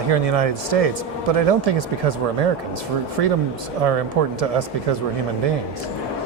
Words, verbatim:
here in the United States, but I don't think it's because we're Americans. Freedoms are important to us because we're human beings.